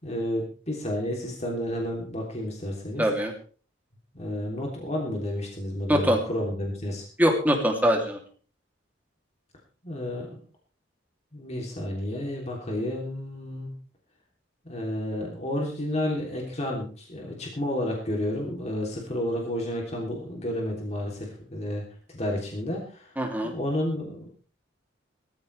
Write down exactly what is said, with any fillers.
Ee, bir saniye sistemden hemen bakayım isterseniz. Tabii. Ee, Note on mu demiştiniz Note modeli? on. Pro mu demiştiniz? Yok Note on sadece Note on. Ee, bir saniye bakayım. Ee, orijinal ekran çıkma olarak görüyorum. Ee, sıfır olarak orijinal ekran bu, göremedim maalesef e, tedarikçinde. Hı hı. Onun